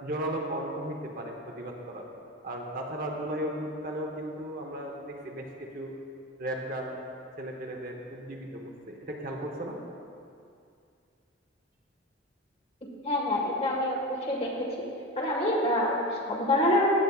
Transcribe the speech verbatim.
জোরালো পদক্ষেপ নিতে পারে প্রতিবাদ করার। আর তাছাড়া জুলাই অভ্যুত্থানেও কিন্তু আমরা দেখছি বেশ কিছু র্যাব গান ছেলে পেলেদের উজ্জীবিত করছে, এটা খেয়াল করছে না? হ্যাঁ হ্যাঁ, এটা আমি অবশ্যই দেখেছি। মানে আমি আহ সব গানের